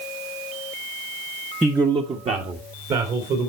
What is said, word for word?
Eager look of battle. Battle for the